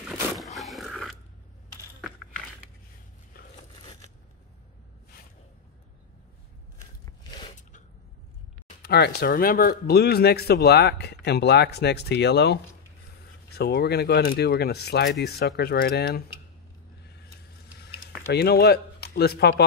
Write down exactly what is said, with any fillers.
All right, so remember, blue's next to black and black's next to yellow. So what we're gonna go ahead and do, we're gonna slide these suckers right in. Or you know what? Let's pop off